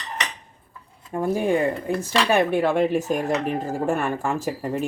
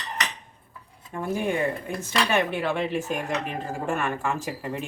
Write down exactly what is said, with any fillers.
நான் வந்து இன்ஸ்டண்ட்டாக எப்படி ரவை இட்லி செய்கிறது அப்படின்றது கூட நான் காமிச்சிருப்பேன் வீடியோ.